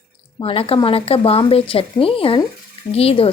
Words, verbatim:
மணக்க மணக்க Bombay chutney and key dosa.